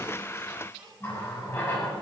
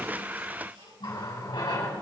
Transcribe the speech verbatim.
(no speech)